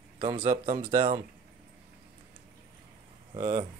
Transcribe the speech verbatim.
Thumbs up, thumbs down. Uh,